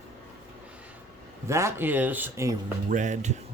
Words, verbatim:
That is a red